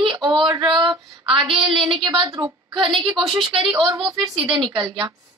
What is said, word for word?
और आगे लेने के बाद रुकने की कोशिश करी और वो फिर सीधे निकल गया।